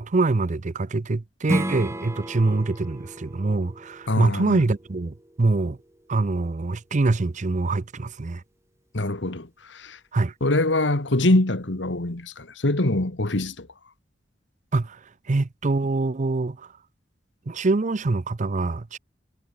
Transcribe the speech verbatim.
都内まで出かけてって、えっと、注文を受けてるんですけれども、あまあ、都内だあ、と、もう、あの、ひっきりなしに注文入ってきますね。なるほど。はい。それは個人宅が多いんですかね。それともオフィスとか。あ、えっと、注文者の方が